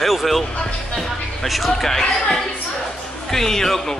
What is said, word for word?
Heel veel. Als je goed kijkt kun je hier ook nog